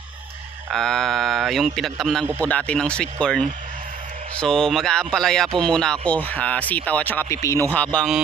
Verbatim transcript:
uh, yung pinagtamnan ko po dati ng sweet corn. So mag-aampalaya po muna ako, uh, sitaw at saka pipino habang